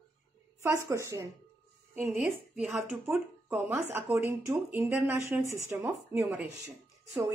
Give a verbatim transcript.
First question. In this, we have to put commas according to International System of Numeration. So,